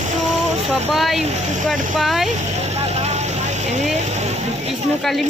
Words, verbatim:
তো সবাই উপকার পায়। এই কৃষ্ণকালী